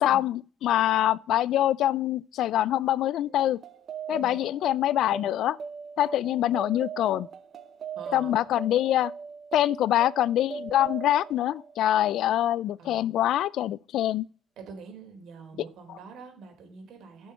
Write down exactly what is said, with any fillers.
Xong mà bà vô trong Sài Gòn hôm ba mươi tháng tư, cái bà diễn thêm mấy bài nữa, thế tự nhiên bà nổi như cồn. Xong bà còn đi, fan của bà còn đi gom rác nữa. Trời ơi, được khen quá trời được khen. Tại tôi nghĩ nhờ một phần đó đó mà tự nhiên cái bài hát